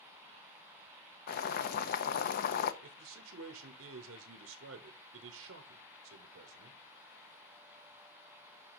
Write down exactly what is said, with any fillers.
If the situation is as you describe it, it is shocking, said the President.